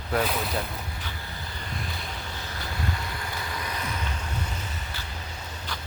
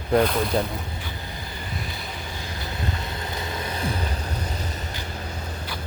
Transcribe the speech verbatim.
Ke Pok Jan.